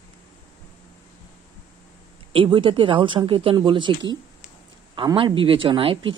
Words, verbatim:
এই বইটাতে রাহুল সংকীর্তন বলেছে কি, আমার বিবেচনায়